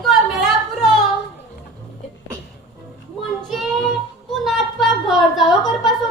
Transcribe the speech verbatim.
मेळा पुरो म्हणजे तू नाचपाक घर जावो करपाक